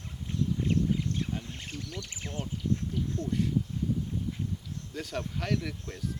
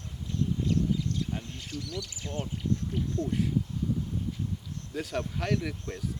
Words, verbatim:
and you should not halt to push. There's a high request